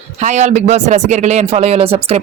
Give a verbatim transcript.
Hi all Big Boss ரசிகர்களே and follow your subscribe